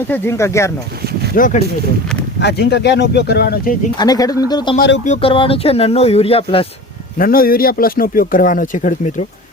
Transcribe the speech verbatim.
છે ઝીંકા અગિયારનો. જો ખેડૂત મિત્રો આ ઝીંકા અગિયારનો ઉપયોગ કરવાનો છે. અને ખેડૂત મિત્રો તમારે ઉપયોગ કરવાનો છે નનો યુરિયા પ્લસ. નનો યુરિયા પ્લસનો ઉપયોગ કરવાનો છે ખેડૂત મિત્રો.